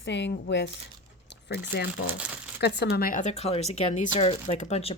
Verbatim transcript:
thing with, for example, I've got some of my other colors. Again, these are like a bunch of